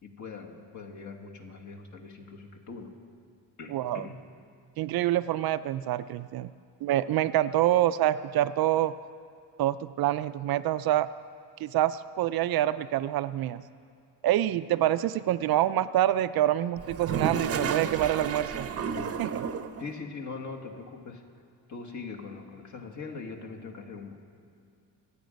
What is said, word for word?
y puedan, puedan llegar mucho más lejos, tal vez incluso que tú, ¿no? Wow. Qué increíble forma de pensar, Cristian. Me, me encantó, o sea, escuchar todo, todos tus planes y tus metas. O sea, quizás podría llegar a aplicarlas a las mías. Hey, ¿te parece si continuamos más tarde? Que ahora mismo estoy cocinando y se me puede quemar el almuerzo. Sí, sí, sí, no, no te preocupes. Tú sigue con lo, con lo que estás haciendo y yo también tengo que hacer un,